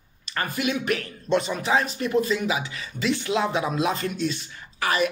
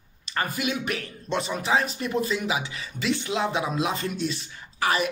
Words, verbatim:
I'm feeling pain. But sometimes people think that this laugh that I'm laughing is I